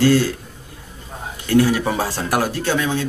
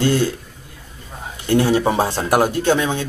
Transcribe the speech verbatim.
Jadi ini hanya pembahasan. Kalau jika memang